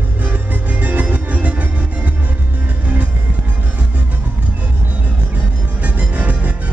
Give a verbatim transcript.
(no speech)